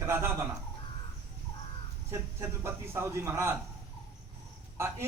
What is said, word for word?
राधा बना छत्रपति साहू जी महाराज।